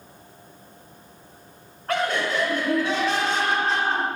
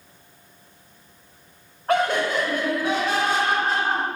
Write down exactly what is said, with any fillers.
(no speech)